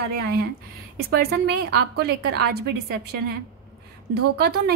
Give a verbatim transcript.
सारे आए हैं। इस पर्सन में आपको लेकर आज भी डिसेप्शन है, धोखा तो नहीं